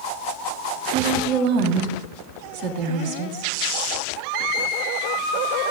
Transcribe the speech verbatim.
"Leave me alone," said their hostess.